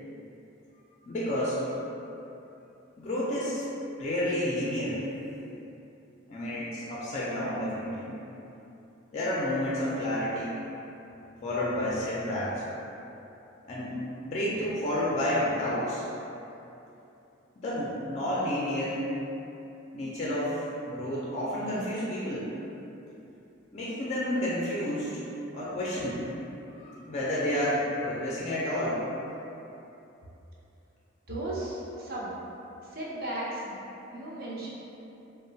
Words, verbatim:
because growth is rarely linear. I mean, it's upside down, definitely. There are moments of clarity followed by setbacks and breakthrough followed by doubts. The non linear nature of growth often confuses people, making them confused or question whether they are progressing at all. Those some setbacks you mentioned